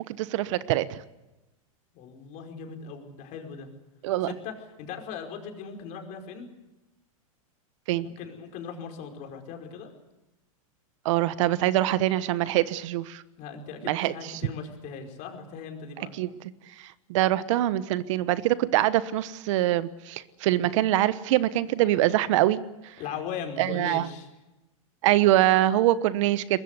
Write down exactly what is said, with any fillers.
ممكن تصرف لك ثلاثة. والله جامد قوي ده، حلو ده. والله. ستة. انت عارفه البادجت دي ممكن نروح بيها فين؟ فين؟ ممكن ممكن نروح مرسى مطروح، رحتيها قبل كده؟ اه رحتها، بس عايزة اروحها تاني عشان ما لحقتش اشوف. لا انت ما اكيد في حاجات لحقتش. كتير ما شفتهاش، صح؟ رحتها امتى دي بقى؟ اكيد. ده رحتها من سنتين، وبعد كده كنت قاعدة في نص، في المكان اللي عارف فيه مكان كده بيبقى زحمة قوي. العوام، آه. كورنيش. ايوه، هو كورنيش كده.